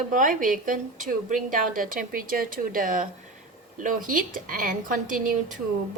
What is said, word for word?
boil, we're going to bring down the temperature to the low heat and continue to